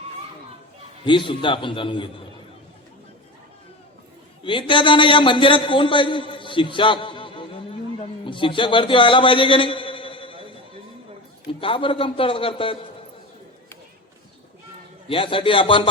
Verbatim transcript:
ही सुद्धा आपण जाणून घेतलं. विद्यादान या मंदिरात कोण पाहिजे? शिक्षक. शिक्षक भरती व्हायला पाहिजे की नाही? का बरं कमतरता करतायत? यासाठी आपण